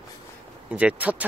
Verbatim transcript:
이제 첫